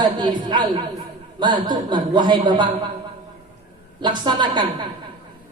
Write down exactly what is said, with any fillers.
if'al ma tu'mar, wahai bapak, laksanakan